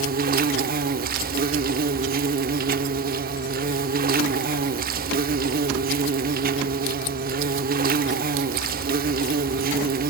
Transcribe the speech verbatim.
Mm-hmm.